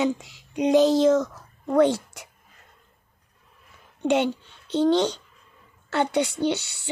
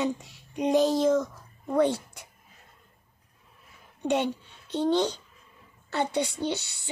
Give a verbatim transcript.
and layer weight. Dan ini atasnya